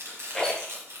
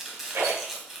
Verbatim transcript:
(no speech)